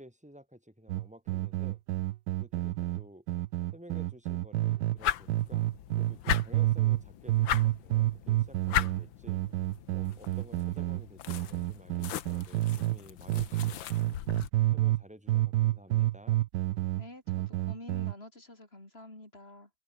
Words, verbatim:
시작할 때 그냥 막막했는데 또 설명해 주신 거를 들어보니까 그래도 좀 방향성을 잡게 되는 것 같아요. 어떻게 시작하면 될지, 어, 어떤 걸 찾아가면 될지 좀 알겠는데 도움이 많이 됐습니다. 설명 잘해주셔서 감사합니다. 네, 저도 고민 나눠주셔서 감사합니다.